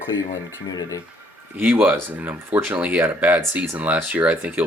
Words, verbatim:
Cleveland community. He was, and unfortunately he had a bad season last year. I think he'll